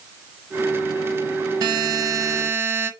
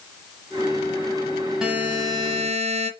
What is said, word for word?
(no speech)